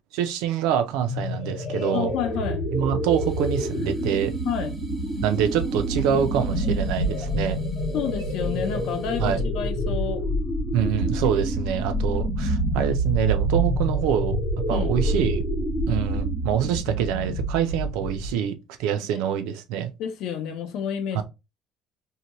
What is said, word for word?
出身が関西なんですけあ、ど、はいはい。今東北に住んでて、はい。なんでちょっと違うかもしれないですね。そうですよね。なんかだいぶはい。違いそう。うんうん、そうですね。あと、あれですね、でも東北の方、やっぱ美うん。味しい、うん、まあお寿司だけじゃないです。海鮮やっぱ美味しくて安いの多いですね。ですよね。もうそのイメージ。あ、